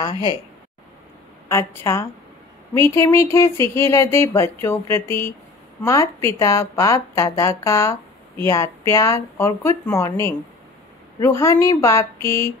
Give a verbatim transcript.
है। अच्छा, मीठे मीठे सिखे लदे बच्चों प्रति माता पिता बाप दादा का याद प्यार और गुड मॉर्निंग। रूहानी बाप की